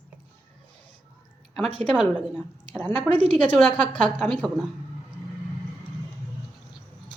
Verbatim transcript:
আমার খেতে ভালো লাগে না, রান্না করে দিই ঠিক আছে, ওরা খাক খাক, আমি খাবো না।